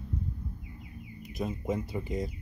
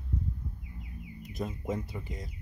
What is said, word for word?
Yo encuentro que